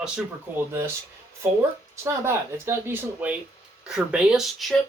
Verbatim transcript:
a super cool disc. Four, it's not bad. It's got decent weight. Kerbeus chip,